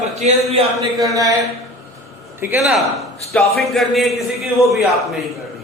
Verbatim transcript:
Purchase भी आपने करना है, ठीक है ना, स्टाफिंग करनी है किसी की, वो भी आपने ही करनी है।